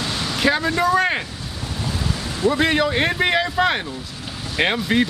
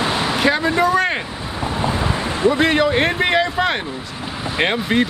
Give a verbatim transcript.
Kevin Durant will be your N B A Finals M V P.